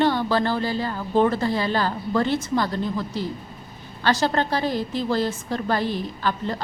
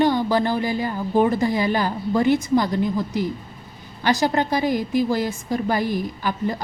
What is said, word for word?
बनवलेल्या गोड दह्याला बरीच मागणी होती. अशा प्रकारे ती वयस्कर बाई आपलं